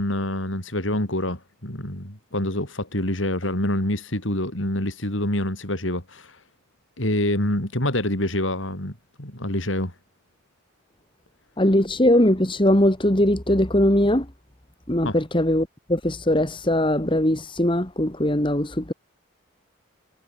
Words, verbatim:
non si faceva ancora quando ho fatto io il liceo, cioè almeno nel mio istituto, nell'istituto mio non si faceva. E che materia ti piaceva al liceo? Al liceo mi piaceva molto diritto ed economia, ma Ah, perché avevo una professoressa bravissima con cui andavo super